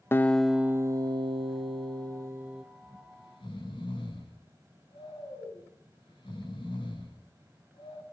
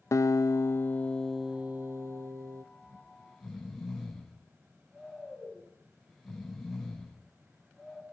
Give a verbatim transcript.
(no speech)